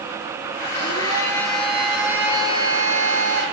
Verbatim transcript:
(no speech)